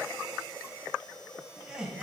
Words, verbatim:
(no speech)